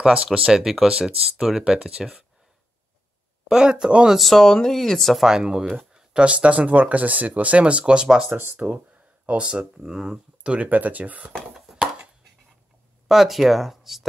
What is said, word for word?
classical set because it's too repetitive. But on its own, it's a fine movie. Just doesn't work as a sequel. Same as Ghostbusters two. Also mm, too repetitive. But yeah.